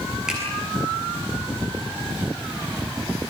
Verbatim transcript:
(no speech)